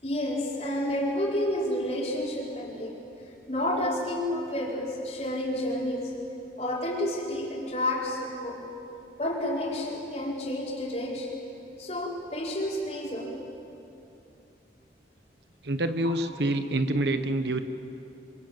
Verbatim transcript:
Yes, and networking is relationship building, not asking for favors, sharing journeys. Authenticity attracts support, but connection can change direction. So, patience pays off. Interviews feel intimidating